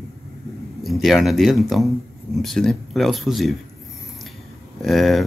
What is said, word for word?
interna dele, então não precisa nem olhar os fusíveis. É,